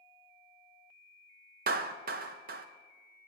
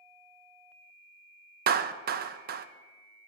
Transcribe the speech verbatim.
(no speech)